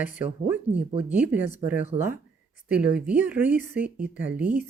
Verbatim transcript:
На сьогодні будівля зберегла стильові риси італійського